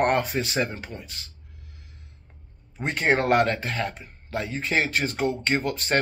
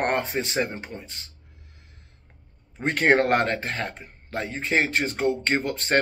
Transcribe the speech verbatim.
offense seven points. We can't allow that to happen. Like, you can't just go give up seven.